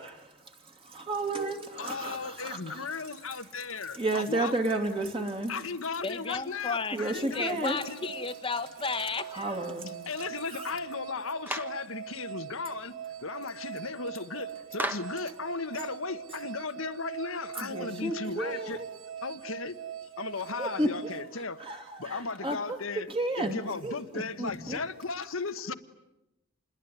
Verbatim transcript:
Holler. Oh, there's girls out there. Yes, they're out there having a good time. I can go out there right now. Yes, you can. My kids outside. Holler. Hey, listen, listen, I ain't gonna lie. I was so happy the kids was gone that I'm like, shit, the neighborhood's so good. So that's so good. I don't even gotta wait. I can go out there right now. I don't wanna be too ratchet. Okay. I'm a little high, y'all can't tell. But I'm about to go out there and give out book bags like Santa Claus in the sun.